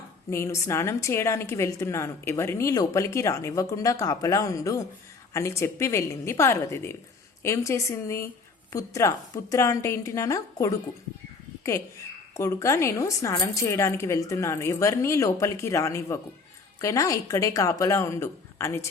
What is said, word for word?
నేను స్నానం చేయడానికి వెళ్తున్నాను, ఎవరినీ లోపలికి రానివ్వకుండా కాపలా ఉండు అని చెప్పి వెళ్ళింది పార్వతీదేవి. ఏం చేసింది? పుత్ర, పుత్ర అంటే ఏంటి నాన్న? కొడుకు. ఓకే, కొడుక నేను స్నానం చేయడానికి వెళ్తున్నాను, ఎవరినీ లోపలికి రానివ్వకు, ఓకేనా, ఇక్కడే కాపలా ఉండు అని